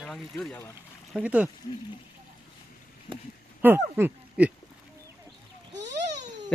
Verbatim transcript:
Emang jujur ya bang? Oh gitu? Hmm. Huh, hmm. Ih.